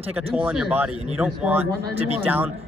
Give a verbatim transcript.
take a toll on your body, and you don't want to be down